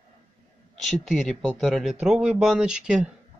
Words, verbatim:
четыре полуторалитровые баночки